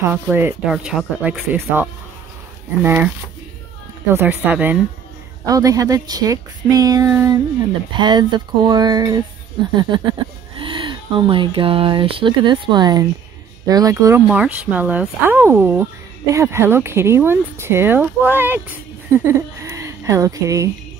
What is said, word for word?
chocolate, dark chocolate, like sea salt in there. Those are seven. Oh, they had the Chicks, man. And the Pez, of course. Oh my gosh. Look at this one. They're like little marshmallows. Oh, they have Hello Kitty ones too. What? Hello Kitty.